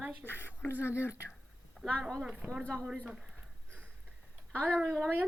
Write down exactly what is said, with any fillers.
Forza dört. Lan oğlum Forza Horizon. Halen uygulama geldi.